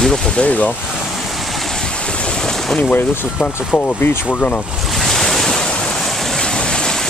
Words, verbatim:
Beautiful day though. Anyway, this is Pensacola Beach. We're gonna